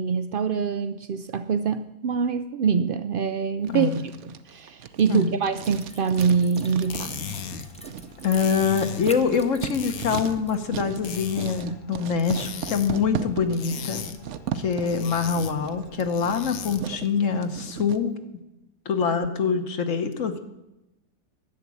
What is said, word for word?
em restaurantes, a coisa mais linda, é imperdível. E tu, o que mais tem pra me indicar? Uh, eu, eu vou te indicar uma cidadezinha no México que é muito bonita, que é Mahahual, que é lá na pontinha sul do lado direito,